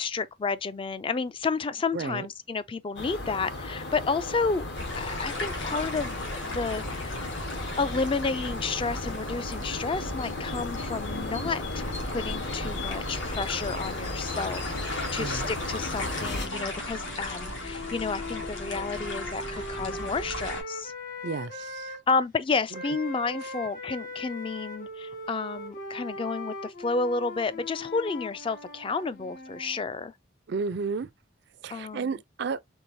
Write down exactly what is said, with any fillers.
strict regimen. I mean, sometimes Right. sometimes, you know, people need that, but also I I think part of the eliminating stress and reducing stress might come from not putting too much pressure on yourself to stick to something, you know, because, um, you know, I think the reality is that could cause more stress. Yes. Um, but yes, Right. being mindful can can mean um, kind of going with the flow a little bit, but just holding yourself accountable for sure. Mhm. Um, And, uh